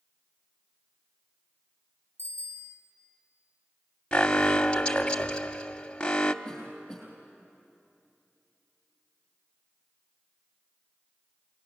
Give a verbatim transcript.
Error detected.